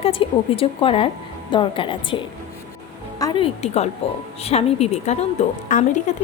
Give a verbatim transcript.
কাছে অভিযোগ করার দরকার আছে। আরও একটি গল্প, স্বামী বিবেকানন্দ আমেরিকাতে